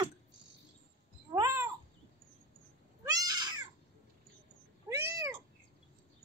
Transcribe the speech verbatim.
(no speech)